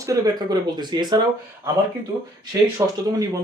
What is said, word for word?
করে ব্যাখ্যা করে বলতেছি। এছাড়াও আমার কিন্তু সেই ষষ্ঠতম নিবন্ধ